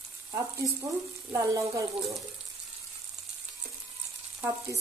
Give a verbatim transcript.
half teaspoon লাল লঙ্কার গুঁড়ো, half